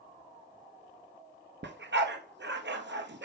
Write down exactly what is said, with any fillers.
(no speech)